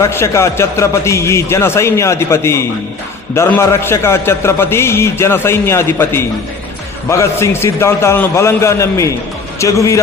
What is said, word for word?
రక్షక ఛత్రపతి ఈ జన సైన్యాధిపతి, ధర్మ రక్షక ఛత్రపతి ఈ జన సైన్యాధిపతి. భగత్ సింగ్ సిద్ధాంతాలను బలంగా నమ్మి చెగువీర